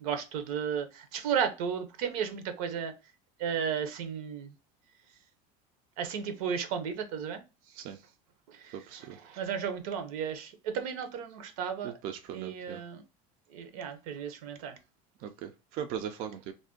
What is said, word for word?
Gosto de, de explorar tudo, porque tem mesmo muita coisa uh, assim, assim tipo escondida, estás a ver? Sim, estou a perceber. Mas é um jogo muito bom, devias... Eu também na altura não gostava. E depois experimento, e, uh, e, yeah, depois devias experimentar. Ok, foi um prazer falar contigo.